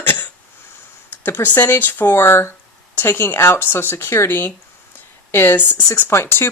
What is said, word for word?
The percentage for taking out Social Security is six point two